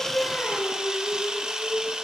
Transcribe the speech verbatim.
(no speech)